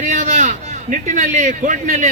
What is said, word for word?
ನಿಟ್ಟಿನಲ್ಲಿ ಕೋರ್ಟ್ನಲ್ಲಿ